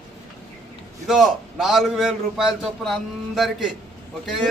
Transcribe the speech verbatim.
ఇదో నాలుగు వేల రూపాయల చొప్పున అందరికీ ఒకే